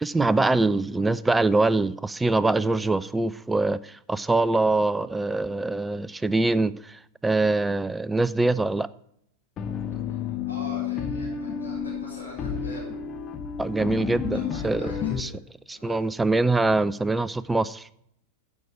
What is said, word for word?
تسمع بقى الناس بقى اللي هو الأصيلة بقى جورج وسوف وأصالة، آه، شيرين، آه، الناس ديت ولا لأ؟ اه لان يعني انت عندك مثلا انغام. آه، جميل جدا. س- انغام س- حلوه جدا. اسمه مسمينها مسمينها صوت مصر.